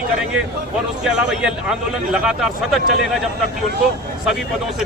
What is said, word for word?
करेंगे और उसके अलावा ये आंदोलन लगातार सतत चलेगा जब तक कि उनको सभी पदों से